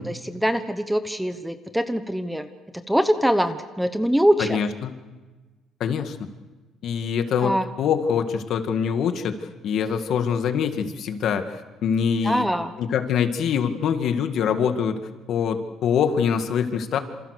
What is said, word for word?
То есть всегда находить общий язык. Вот это, например, это тоже талант, но этому не учат. Конечно, конечно. И это вот А. плохо очень, что этому не учат, и это сложно заметить всегда. Ни Да. никак не найти. И вот многие люди работают вот плохо, не на своих местах.